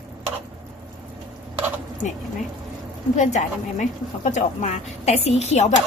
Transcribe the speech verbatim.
เนี่ยเห็นไหมเพื่อนๆจ๋าเห็นไหมเขาก็จะออกมาแต่สีเขียวแบบ